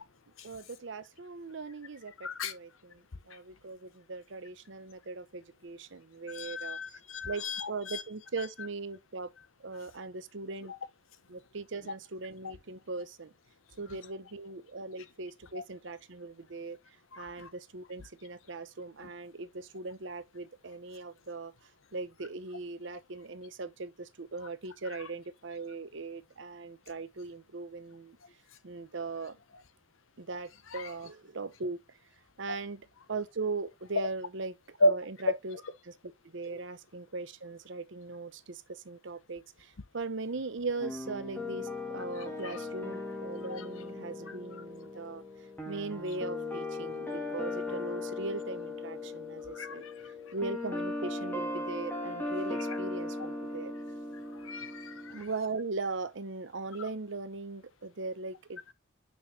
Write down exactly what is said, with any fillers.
Uh, the classroom learning is effective, I think, uh, because it's the traditional method of education where, uh, like, uh, the teachers meet up uh, and the student, the teachers and student meet in person. So there will be uh, like face-to-face interaction will be there, and the students sit in a classroom. And if the student lack with any of the like the, he lack in any subject, the stu- uh, teacher identify it and try to improve in mm, the that uh, topic. And also there are like uh, interactive sessions will be there, asking questions, writing notes, discussing topics. For many years, uh, like this uh, classroom uh, learning has been the main way of teaching because it allows real time interaction, as I said. Real communication will be there and real experience will be there. While uh, in online learning, uh, they're like it.